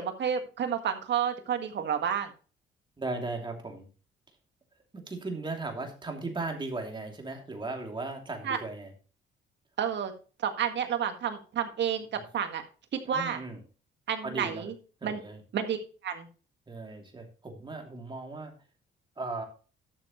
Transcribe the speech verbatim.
มาค่อย ค่อยมาฟังข้อ ข้อดีของเราบ้าง ได้ ได้ครับผม เมื่อกี้คุณบ้านถามว่า ทำที่บ้านดีกว่ายังไงใช่ไหม? หรือว่า หรือว่าสั่งคด่ีกว่ายังไง? เออ สอง อันเนี้ย ระหว่างทำ ทำเองกับสั่งอะ คิดอืว่าม ๆ ข้อดอันไหีน เนาะ เออ มัน ๆ มันดีกว่ากัน? ใช่ ๆ ผมอะ ผมมองว่า เอ่อ